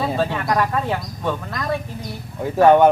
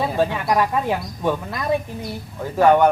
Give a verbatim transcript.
Kan banyak akar-akar yang wah menarik ini. Oh itu awal